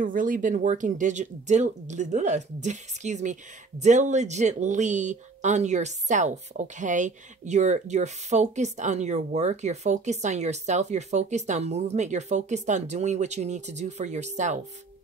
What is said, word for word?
really been working digi dil excuse me, diligently on yourself, okay? You're you're focused on your work, you're focused on yourself, you're focused on movement, you're focused on doing what you need to do for yourself.